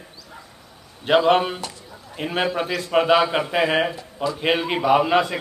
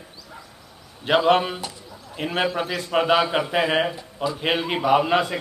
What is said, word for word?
जब हम इनमें प्रतिस्पर्धा करते हैं और खेल की भावना से